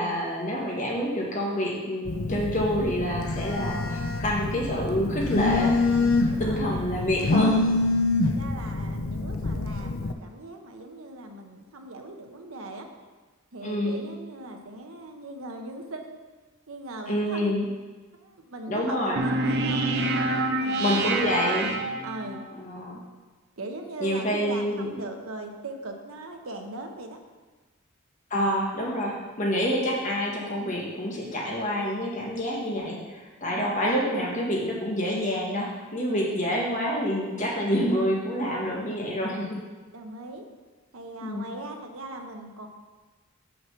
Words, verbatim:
À, nếu mà giải quyết được công việc, ừm, trơn tru thì là sẽ là tăng cái sự khích lệ tinh thần làm việc hơn. Thành ra là những lúc mà làm mà cảm giác mà, giống như là, mình không giải quyết được vấn đề á, thì, kiểu, Ừm. giống như là, sẽ nghi ngờ nhân sinh, nghi ngờ bản thân. Ừm. Mình có Đúng học rồi. cách đó hay hông? Nhưng mà Mình cũng vậy. ừ. Ờ. Kiểu, giống như Nhiều là, đi khi làm hông được rồi tiêu cực nó tràn đến vậy đó. Ờ, đúng rồi. Mình nghĩ là chắc ai trong công việc cũng sẽ trải qua những cái cảm giác như vậy, tại đâu phải lúc nào cái việc nó cũng dễ dàng đâu, nếu việc dễ quá thì chắc là nhiều người cũng làm được như vậy rồi. Đồng ý. Thì, ờ, ngoài Ừm. ra thật ra là mình còn